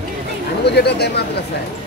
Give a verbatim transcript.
যেটা দেয় মাদ্রাসায়